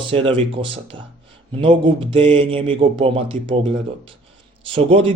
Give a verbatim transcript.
седави косата. Многу бдење ми го помати погледот. Со години